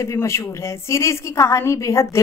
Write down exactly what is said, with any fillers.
भी मशहूर है। सीरीज की कहानी बेहद